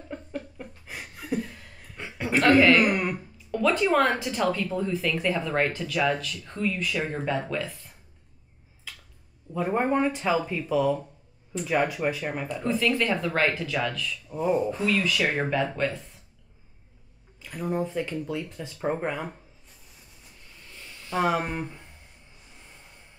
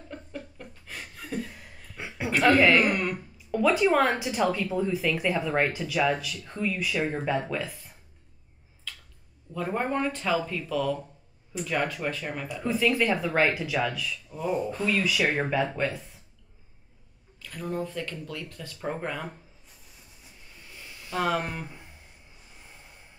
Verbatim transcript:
Okay. What do you want to tell people who think they have the right to judge who you share your bed with? What do I want to tell people who judge who I share my bed who with? Who think they have the right to judge oh. who you share your bed with? I don't know if they can bleep this program. Um,